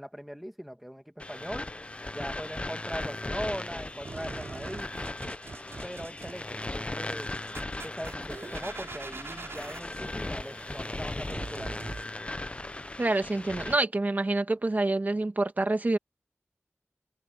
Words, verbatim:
la Premier League, sino que es un equipo español. Ya juega en contra de Barcelona, en contra de Real Madrid, pero excelente esa decisión que tomó, porque ahí ya en el final no estaban tan titulares. Claro, sí entiendo. No, y que me imagino que pues a ellos les importa recibir